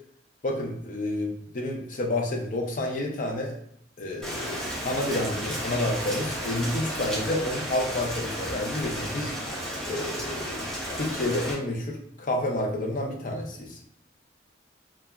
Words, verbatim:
Bakın e, demin size bahsettim. doksan yedi tane e, ana direnci, ana rahatlarımız. elli üç tane de onun alt parçalarımız. Yani biliyorsunuz e, Türkiye'de en meşhur kahve markalarından bir tanesiyiz.